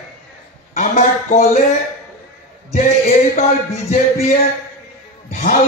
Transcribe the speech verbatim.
আমাক কলে যে এইবার বিজেপিয়ে ভাল